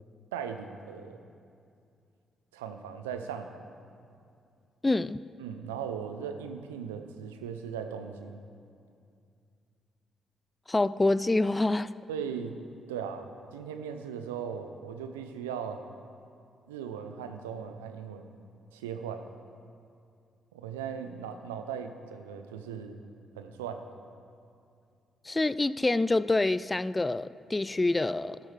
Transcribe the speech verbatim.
带领的厂房在上海。嗯嗯，然后我这应聘的职缺是在东京。好国际化。所以，对啊，今天面试的时候，我就必须要日文和中文和英文切换。我现在脑脑袋整个就是很转。是一天就对三个地区的